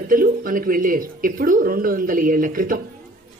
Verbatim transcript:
పెద్దలు మనకు వెళ్ళారు ఎప్పుడు రెండు వందల ఏళ్ల క్రితం.